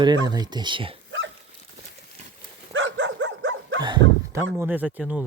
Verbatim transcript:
Тварини знайти ще. Там вони затягнули.